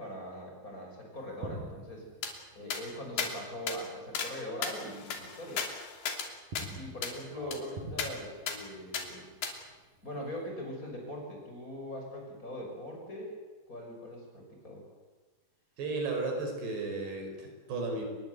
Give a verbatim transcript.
para, para ser corredora. Entonces, eh, él cuando se pasó a ser corredora, y, y por ejemplo, eh, bueno, veo que te gusta el deporte. ¿Tú has practicado deporte? ¿Cuál, cuál has practicado? Sí, la verdad es que toda mi